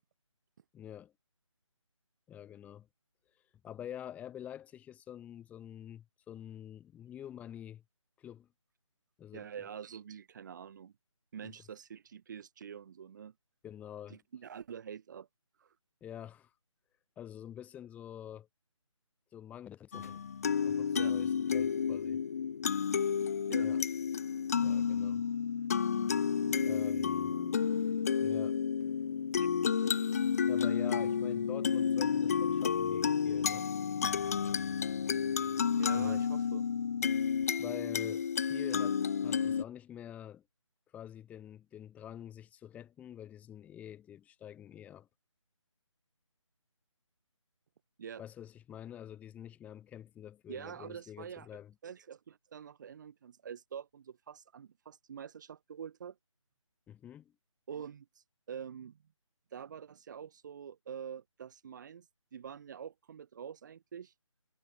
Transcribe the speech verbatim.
Ja, ja, genau. Aber ja, R B Leipzig ist so ein, so ein, so ein New Money Club. Also Ja, die, ja, so wie, keine Ahnung, Manchester City, P S G und so, ne? Die genau. kriegen ja alle Hate ab. Ja, also so ein bisschen so, so mangelnde Tradition. Einfach so neues Geld quasi. Ja, Ja, ja, genau. Ähm, ja, aber ja, ich meine, Dortmund sollte das schon schaffen gegen Kiel, ne? ja, ich Also, hoffe. weil Kiel hat, hat jetzt auch nicht mehr quasi den, den Drang, sich zu retten, weil die sind eh, die steigen eh ab. Ja. Weißt du, was ich meine? Also die sind nicht mehr am Kämpfen dafür, in der Ja, aber das Bundesliga war zu ja, ich bleiben. weiß nicht, ob du dich daran noch erinnern kannst, als Dortmund so fast, an, fast die Meisterschaft geholt hat. Mhm. Und ähm, da war das ja auch so, äh, dass Mainz, die waren ja auch komplett raus eigentlich.